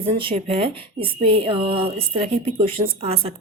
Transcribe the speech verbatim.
Shape है, इसमें इस तरह के भी क्वेश्चंस आ सकते हैं।